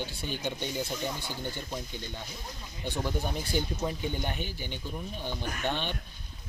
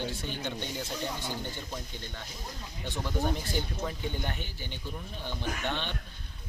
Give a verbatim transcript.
सही करता येईल यासाठी आम्ही सिग्नेचर पॉईंट केलेला आहे. त्यासोबतच आम्ही एक सेल्फी पॉईंट केलेला आहे जेणेकरून मतदार